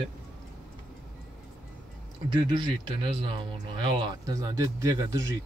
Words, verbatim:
gdje držite, ne znam, ono, alat, ne znam, gdje, gdje ga držite.